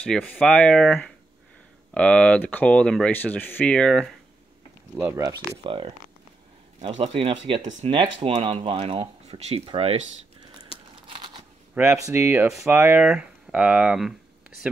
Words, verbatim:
City of Fire. Uh, the cold embraces of fear. Love Rhapsody of Fire. I was lucky enough to get this next one on vinyl for cheap price. Rhapsody of Fire. Um,